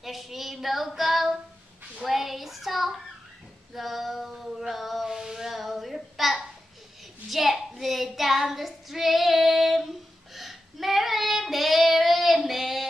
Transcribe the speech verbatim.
The sheep will go away so. Row, row, row your boat gently down the stream. Merrily, merrily, merrily.